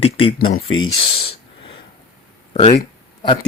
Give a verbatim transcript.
dictate ng face. Right? At